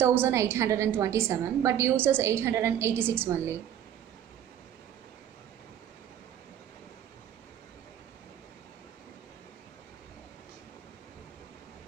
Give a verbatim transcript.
one thousand eight hundred twenty-seven but uses eight hundred eighty-six only.